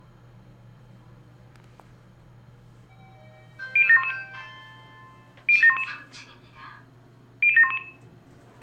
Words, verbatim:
(no speech)